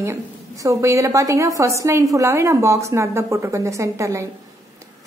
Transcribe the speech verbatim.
So, இப்போ இதில் பார்த்தீங்கன்னா first line ஃபுல்லாகவே நான் பாக்ஸ் நாட் தான் போட்டிருக்கேன் இந்த சென்டர் லைன்.